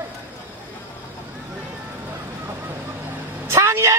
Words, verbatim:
창의의